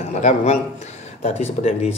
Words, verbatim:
Maka memang tadi seperti yang